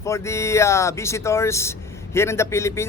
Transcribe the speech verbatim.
for the uh, visitors here in the Philippines.